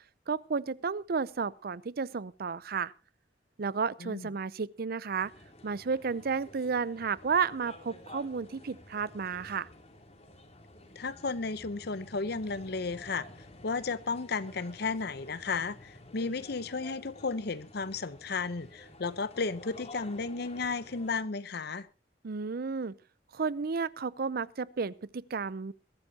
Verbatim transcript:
ก็ควรจะต้องตรวจสอบก่อนที่จะส่งต่อค่ะแล้วก็ชวนสมาอืมชิกเนี่ยนะคะมาช่วยกันแจ้งเตือนหากว่ามาพบข้อมูลที่ผิดพลาดมาค่ะ ถ้าคนในชุมชนเขายังลังเลค่ะว่าจะป้องกันกันแค่ไหนนะคะมีวิธีช่วยให้ทุกคนเห็นความสำคัญแล้วก็เปลี่ยนพฤติกรรมได้ง่ายๆขึ้นบ้างไหมคะอืมคนเนี่ยเขาก็มักจะเปลี่ยนพฤติกรรม